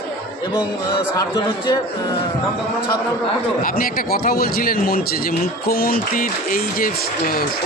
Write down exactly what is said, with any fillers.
এবং ষাটজন হচ্ছে ছাত্র। আপনি একটা কথা বলছিলেন মঞ্চে যে মুখ্যমন্ত্রীর এই যে